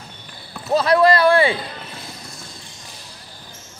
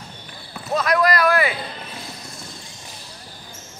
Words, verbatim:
哇，还喂啊喂！